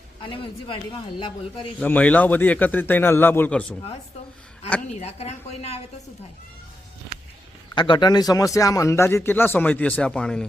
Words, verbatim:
અને મ્યુનિસિપાલિટીમાં હલ્લા બોલ કરીશું. મહિલાઓ બધી એકત્રિત થઈને હલ્લા બોલ કરશું. બસ તો આનું નિરાકરણ કોઈ ના આવે તો શું થાય? આ ગટરની સમસ્યા આમ અંદાજિત કેટલા સમયથી હશે આ પાણીની?